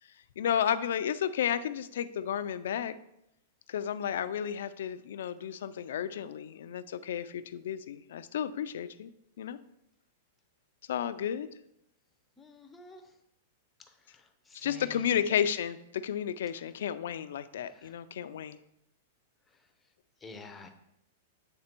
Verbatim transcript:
You know, I'd be like, it's okay. I can just take the garment back because I'm like, I really have to, you know, do something urgently, and that's okay if you're too busy. I still appreciate you. You know, it's all good. Hmm. It's just the Same. communication. The communication it can't wane like that. You know, can't wane. Yeah.